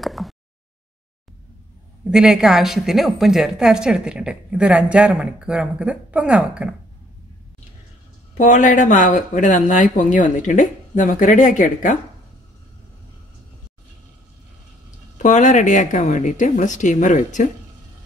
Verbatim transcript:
ഇതിലേക്ക് ആവശ്യത്തിന് ഉപ്പും ചേർത്ത് അരച്ചെടുത്തിട്ടുണ്ട്. ഇതൊരു അഞ്ചാറ് മണിക്കൂർ നമുക്കിത് പൊങ്ങാൻ വെക്കണം. പോളയുടെ മാവ് ഇവിടെ നന്നായി പൊങ്ങി വന്നിട്ടുണ്ട്. നമുക്ക് റെഡിയാക്കി എടുക്കാം. പോള റെഡിയാക്കാൻ വേണ്ടിയിട്ട് നമ്മൾ സ്റ്റീമർ വെച്ച്